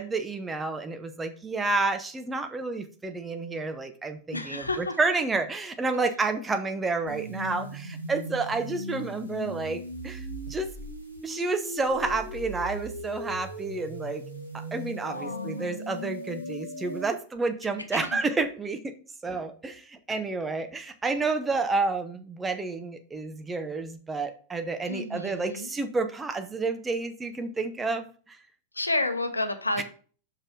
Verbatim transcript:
the email and it was like, "Yeah, she's not really fitting in here, like, I'm thinking of returning her." And I'm like, "I'm coming there right now." And so I just remember, like, just she was so happy and I was so happy and, like, I I mean, obviously, Aw. there's other good days too, but that's the what jumped out at me. So, anyway, I know the, um, wedding is yours, but are there any other, like, Mhm. super positive days you can think of? Sure, we'll go the pos